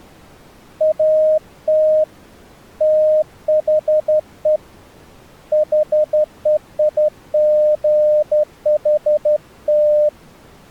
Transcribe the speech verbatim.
(no speech)